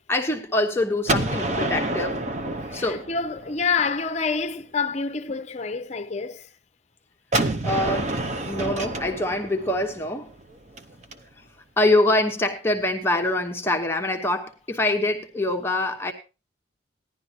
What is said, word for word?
I should also do something a bit active. So, Yoga, yeah, yoga is a beautiful choice, I guess. uh, no, no, I joined because no, a yoga instructor went viral on Instagram, and I thought if I did yoga, I